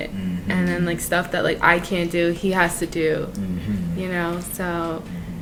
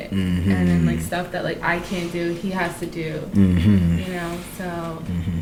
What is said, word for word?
mm-hmm. and then like stuff that like I can't do, he has to do, mm-hmm. you know, so. Mm-hmm.